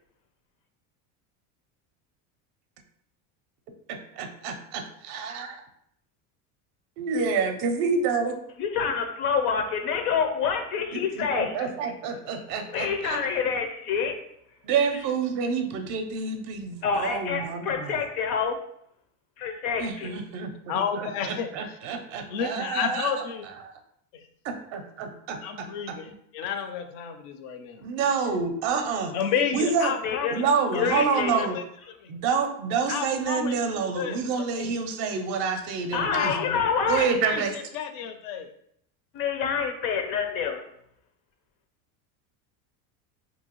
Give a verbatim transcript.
Yeah, because he does. You trying to slow walk it, nigga. What did she say? We ain't trying to hear that shit. That fool said he protected his peace. Oh, oh and, and protected, ho. Protected. Okay. Listen, I told you. I'm breathing, and I don't got time for this right now. No, uh-uh. Amelia, we got, no, hold on, Lola. Don't don't say nothing there, Lola. We gonna let him say what I said. All right, you know what? Go ahead, Double X. Goddamn thing. Amelia, I ain't said nothing else.